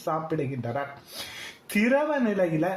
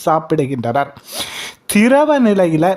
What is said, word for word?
சாப்பிடுகின்றனர். திரவ நிலையில்